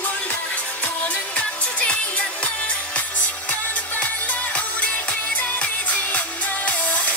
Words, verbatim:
(no speech)